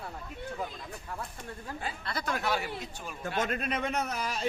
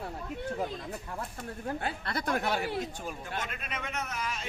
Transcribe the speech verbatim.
কিচ্ছু করবো না, আপনি খাবার সামনে দিবেন। আচ্ছা তুমি খাবার খাবে, কিচ্ছু বলবো। পটেটো নেবে না?